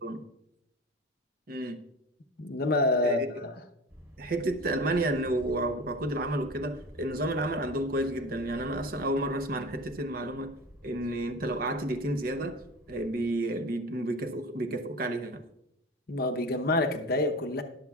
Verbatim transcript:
آه. امم. انما حته المانيا ان وعقود العمل وكده، نظام العمل عندهم كويس جدا. يعني انا اصلا اول مره اسمع عن حته المعلومه ان انت لو قعدت دقيقتين زياده آه، بي بي- بيكافئوك بيكافئوك عليها. ما بيجمع لك الدقايق كلها.